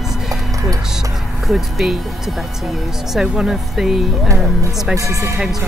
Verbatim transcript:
which could be to better use. So one of the um, spaces that came to